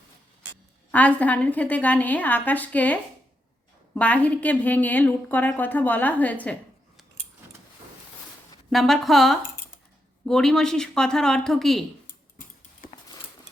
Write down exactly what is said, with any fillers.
আজ ধানের খেতে গানে আকাশকে বাহিরকে ভেঙে লুট করার কথা বলা হয়েছে। নাম্বার খ, গড়িমসি কথার অর্থ কী?